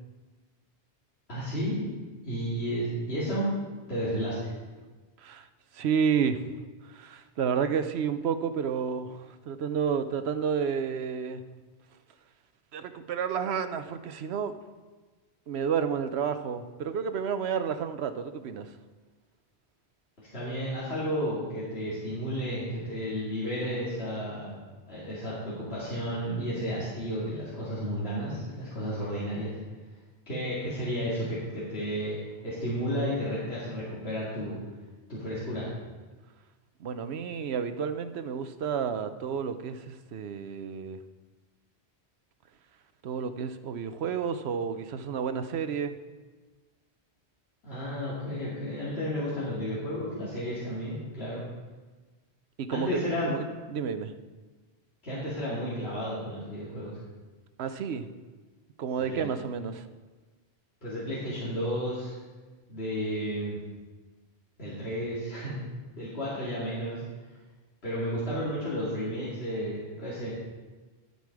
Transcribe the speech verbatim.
¿Ah, sí? ¿Y, es- y eso te desvelaste? Sí, la verdad que sí, un poco, pero tratando, tratando de, de recuperar las ganas, porque si no me duermo en el trabajo. Pero creo que primero me voy a relajar un rato. ¿Tú qué opinas? Está bien, haz algo que te estimule, que te libere esa, eh, esa preocupación y ese hastío de las cosas mundanas, de las cosas ordinarias. ¿Qué, qué sería eso que, que te estimula y te, re- te hace recuperar tu, tu frescura? Bueno, a mí habitualmente me gusta todo lo que es este, todo lo que es o videojuegos o quizás una buena serie. Ah, ok, ok. A mí también me gustan los videojuegos, las series también, claro. Y como Antes que, como era, que, dime, dime. que antes era muy clavado con los videojuegos. Así, como de qué más Sí, o menos. pues de PlayStation dos, de del tres, del cuatro ya menos, pero me gustaron mucho los remakes de, ese.